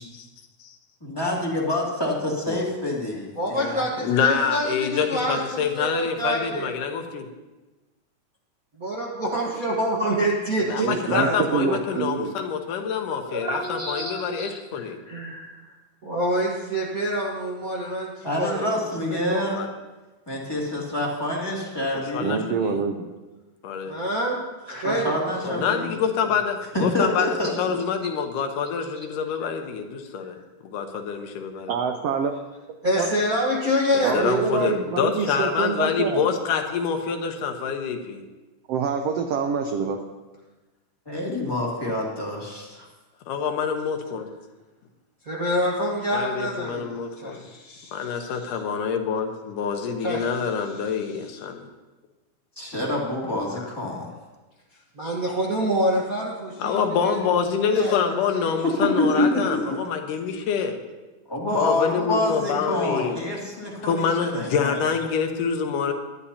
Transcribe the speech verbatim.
نه دیگه باید شات سیف بدی. بابا شات سیف نه اینجا که شات سیف نداری فرید مگه نگفتی؟ برو گم شو بابا مهدی. نه من رفتم پایین من تو ناموسن مطمئن بودم مافیایی رفتم پایین ببری عشق کنی. بابا این سپر هم مال من چی فرید راست میگه؟ مهدی اسمس رفت پایین عشق کردی؟ آره نه دیگه گفتم بعد گفتم بعد از چهار روز اومدیم ما گادفادرش رو بذار ببرید دیگه دوست داره گادفادر میشه ببرید اصلا استعلام کیو گرفت داد شهروند ولی باز قطعی مافیا داشتم فرید ای پی اون حرفاتو تمام نشده با خیلی مافیا داشت آقا منو مد کن سپرالفا میگم نزن منو مد کن من اصلا توانایی بازی دیگه ندارم دایی اصلا چرا بو بازی کن بنده خودم معارفه رو کشید آقا با هم بازی نمی کنم با ناموسا ناراحتم آقا مگه میشه آقا بازی کن تو منو گردن گرفتی روز معارفه